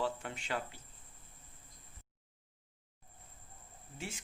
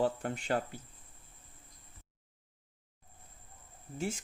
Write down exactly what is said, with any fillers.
bought from Shopee. This